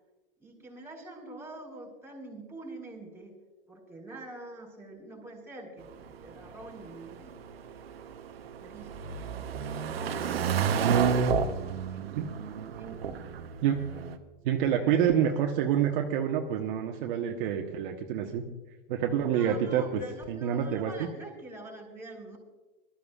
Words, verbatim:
y que me la hayan robado tan impunemente, porque nada, se, no puede ser que te la roben y... Y, y aunque la cuiden mejor, según mejor que uno, pues no, no se vale que, que la quiten así. Por ejemplo, mi no, gatita, no, pues, no, nada más llegó así. No es que la van a cuidar, ¿no?